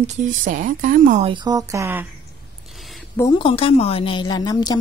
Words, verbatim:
Chia sẻ cá mòi kho cà. Bốn con cá mòi này là năm trăm